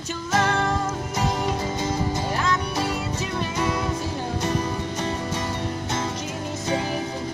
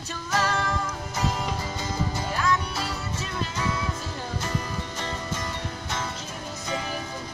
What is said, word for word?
to love me, and I need to raise it up. Keep me safe from